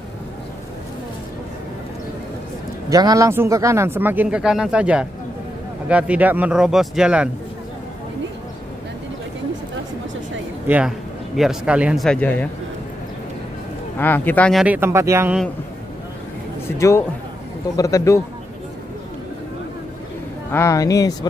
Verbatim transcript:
Jangan langsung ke kanan, semakin ke kanan saja agar tidak menerobos jalan. Ini nanti dibacanya setelah semua selesai. Ya, biar sekalian saja ya. Nah, kita nyari tempat yang sejuk untuk berteduh. Ah, ini seperti